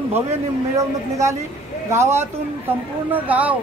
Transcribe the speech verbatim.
भव्य मिरवणूक निघाली। गावातून संपूर्ण गाव